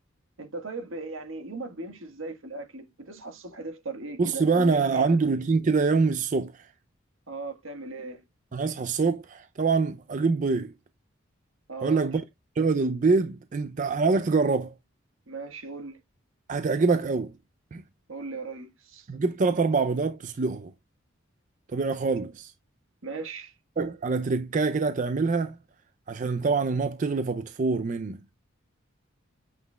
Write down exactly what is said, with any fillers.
انت طيب يعني يومك بيمشي ازاي في الاكل؟ بتصحى الصبح تفطر ايه بص كده؟ بقى، انا عندي روتين كده يومي الصبح. اه، بتعمل ايه؟ انا اصحى الصبح طبعا اجيب بيض. اقول لك اه. بقى، طريقه البيض انت انا عايزك تجربها. ماشي، قول لي. هتعجبك قوي. قول لي يا ريس. تجيب ثلاث اربع بيضات تسلقهم، طبيعي خالص. ماشي. على تركايه كده هتعملها، عشان طبعا الماء بتغلي فبتفور منك.